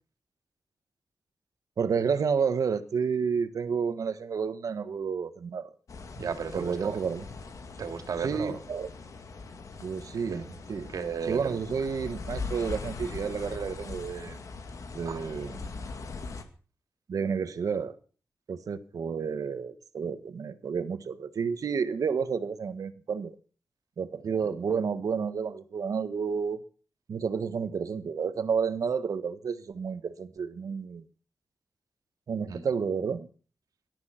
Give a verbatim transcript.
Por desgracia no puedo hacer, estoy, tengo una lesión de columna y no puedo hacer nada. Ya, pero te Por gusta, desgracia para mí. te gusta verlo. Sí, pues sí, sí. Que... Sí, bueno, yo soy maestro de educación física, es la carrera que tengo de, de, de universidad. Entonces, pues, pues me toqué mucho. Pero sí, sí, veo cosas de vez en cuando. Los partidos buenos, buenos, ya cuando se juegan algo, muchas veces son interesantes. A veces no valen nada, pero otras veces sí son muy interesantes, muy... un espectáculo, ¿verdad?